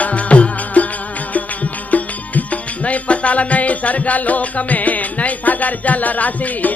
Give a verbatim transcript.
नहीं पताल नहीं स्वर्ग लोक में नहीं सागर जल राशि